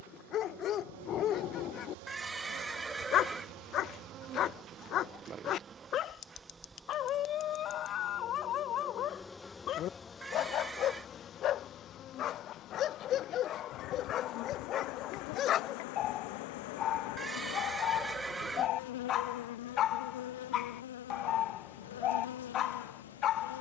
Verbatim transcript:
(no speech)